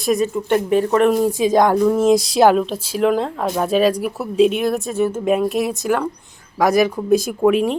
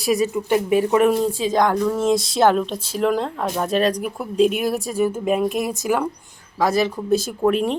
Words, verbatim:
সে যে টুকটাক বের করেও নিয়েছি। যে আলু নিয়ে এসেছি, আলুটা ছিল না। আর বাজারে আজকে খুব দেরি হয়ে গেছে, যেহেতু ব্যাংকে গেছিলাম, বাজার খুব বেশি করিনি।